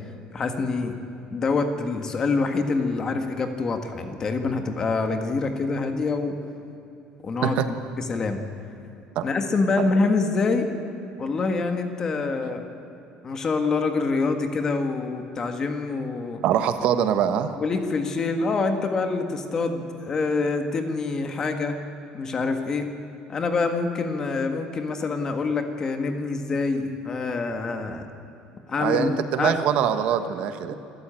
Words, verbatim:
حاسس إني دوت السؤال الوحيد اللي عارف إجابته واضحة، يعني تقريبا هتبقى على جزيرة كده هادية و... ونقعد هناك بسلام. نقسم بقى المهام ازاي؟ والله يعني انت ما شاء الله راجل رياضي كده وبتاع جيم و... اروح اصطاد انا بقى، ها؟ وليك في الشيل، اه انت بقى اللي تصطاد، آه تبني حاجة مش عارف ايه. انا بقى ممكن آه ممكن مثلا اقول لك آه، نبني ازاي، آه آه، اه يعني انت اعمل الدماغ وانا العضلات من الاخر يعني.